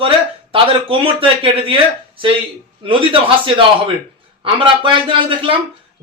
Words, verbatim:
করে তাদের কোমর থেকে কেটে দিয়ে সেই নদীতে ভাসিয়ে দেওয়া হবে। আমরা কয়েকদিন আগে দেখলাম